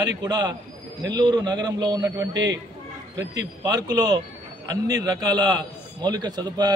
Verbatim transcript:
మరి కూడా నెల్లూరు నగరంలో ఉన్నటువంటి ప్రతి పార్కులో అన్ని రకాల మౌలిక సదుపాయాలు